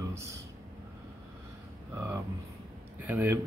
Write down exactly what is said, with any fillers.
Um, and it